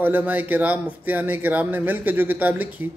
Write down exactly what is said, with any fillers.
उलमाए किराम, मुफ्तियान किराम ने मिल के जो किताब लिखी